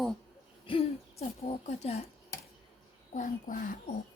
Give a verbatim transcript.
สะโพกก็จะกว้างกว่าอก